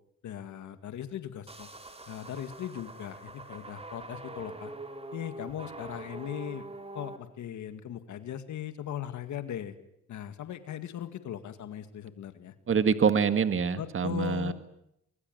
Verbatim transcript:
Da dari istri juga sempat eee, dari istri juga ini kayak udah protes gitu loh, Kak. "Ih, kamu sekarang ini kok makin gemuk aja sih, coba olahraga deh." Nah, sampai kayak disuruh gitu loh, Kak, sama istri sebenarnya. Udah dikomenin ya sama Betul.